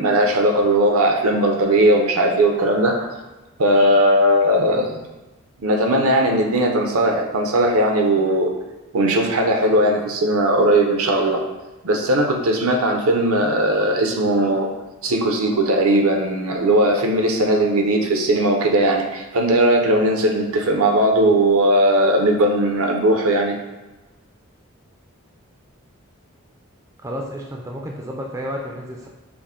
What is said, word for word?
ملهاش علاقه باللي هو افلام بلطجيه ومش عارف ايه والكلام ده. ف نتمنى يعني ان الدنيا تنصلح تنصلح يعني و... ونشوف حاجه حلوه يعني في السينما قريب ان شاء الله. بس انا كنت سمعت عن فيلم آه، اسمه سيكو سيكو تقريبا، اللي هو فيلم لسه نازل جديد في السينما وكده يعني. فانت ايه رايك لو ننزل نتفق مع بعض ونبقى نروح يعني؟ خلاص قشطة، انت ممكن تظبط في اي وقت وننزل سوا.